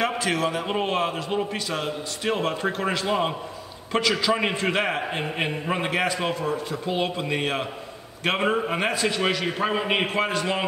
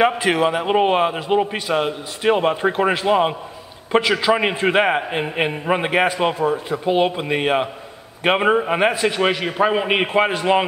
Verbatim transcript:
up to on that little, uh, there's a little piece of steel about three quarter inch long. Put your trunnion through that and, and run the gas valve for to pull open the uh, governor. On that situation, you probably won't need quite as long